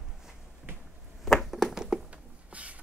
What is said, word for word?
(no speech)